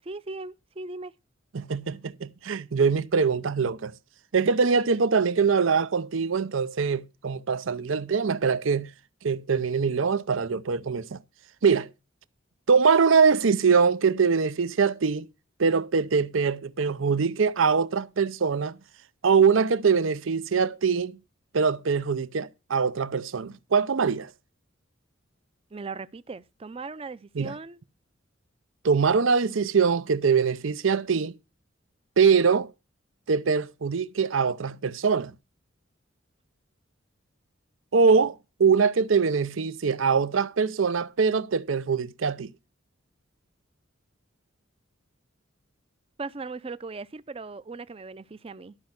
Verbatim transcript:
Sí, sí, sí, dime. Yo y mis preguntas locas. Es que tenía tiempo también que no hablaba contigo, entonces, como para salir del tema, espera que, que termine mi lunch para yo poder comenzar. Mira, tomar una decisión que te beneficie a ti, pero que te per- perjudique a otras personas, o una que te beneficie a ti, pero perjudique a otras personas. ¿Cuál tomarías? ¿Me lo repites? Tomar una Mira, decisión. tomar una decisión que te beneficie a ti, pero te perjudique a otras personas. O una que te beneficie a otras personas, pero te perjudique a ti. Va a sonar muy feo lo que voy a decir, pero una que me beneficie a mí.